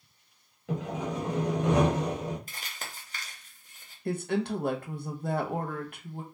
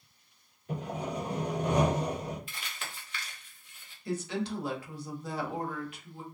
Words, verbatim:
His intellect was of that order to which